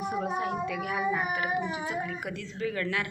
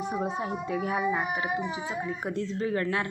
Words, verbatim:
सगळं साहित्य घ्याल ना तर तुमची चकली कधीच बिघडणार